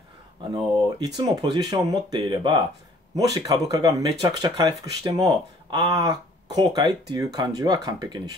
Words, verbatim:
あのいつもポジションを持っていれば、もし株価がめちゃくちゃ回復しても、ああ後悔っていう感じは完璧にし